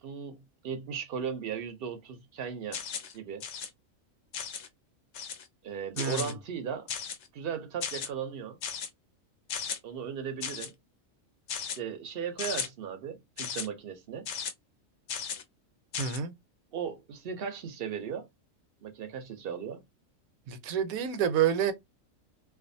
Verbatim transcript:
yetmiş Kolombiya, yüzde otuz Kenya gibi ee, bir hmm. orantıyla güzel bir tat yakalanıyor. Onu önerebilirim. İşte şeye koyarsın abi, filtre makinesine. Hı hı. O sizin kaç litre veriyor? Makine kaç litre alıyor? Litre değil de böyle